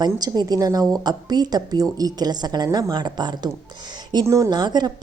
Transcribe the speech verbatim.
ಪಂಚಮಿ ದಿನ ನಾವು ಅಪ್ಪಿ ತಪ್ಪಿಯೂ ಈ ಕೆಲಸಗಳನ್ನು ಮಾಡಬಾರ್ದು. ಇನ್ನು ನಾಗರ